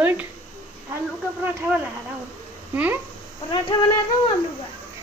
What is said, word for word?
आलू का पराठा बना रहा हूँ। हम्म पराठा बना रहा हूँ आलू का।